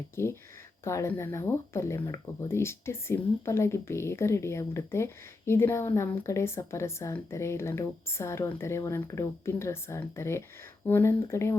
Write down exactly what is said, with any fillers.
ಹಾಕಿ ಕಾಳನ್ನು ನಾವು ಪಲ್ಯ ಮಾಡ್ಕೋಬೋದು. ಇಷ್ಟೇ ಸಿಂಪಲ್ಲಾಗಿ ಬೇಗ ರೆಡಿಯಾಗಿಬಿಡುತ್ತೆ. ಇದನ್ನು ನಮ್ಮ ಕಡೆ ಸಪ್ಪರಸ ಅಂತಾರೆ, ಇಲ್ಲಾಂದರೆ ಉಪ್ಸಾರು ಅಂತಾರೆ, ಒಂದೊಂದು ಕಡೆ ಉಪ್ಪಿನ ರಸ ಅಂತಾರೆ, ಒಂದೊಂದು ಕಡೆ